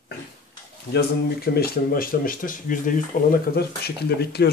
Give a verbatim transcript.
yazın yükleme işlemi başlamıştır. yüzde yüz olana kadar bu şekilde bekliyoruz.